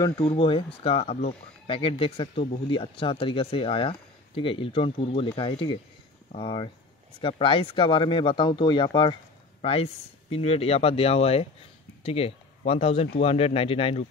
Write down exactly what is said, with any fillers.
इल्ट्रॉन टूर्बो है, इसका आप लोग पैकेट देख सकते हो, बहुत ही अच्छा तरीक़े से आया। ठीक है, इल्ट्रॉन टूर्बो लिखा है। ठीक है, और इसका प्राइस का बारे में बताऊं तो यहाँ पर प्राइस पिन रेट यहाँ पर दिया हुआ है। ठीक है, one thousand two hundred ninety nine rupees